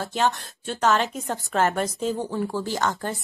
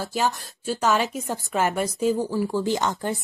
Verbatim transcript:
क्या जो तारक के सब्सक्राइबर्स थे वो उनको भी आकर